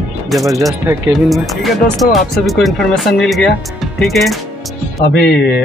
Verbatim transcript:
ज़बरदस्त है केबिन में। ठीक है दोस्तों, आप सभी को इन्फॉर्मेशन मिल गया। ठीक है, अभी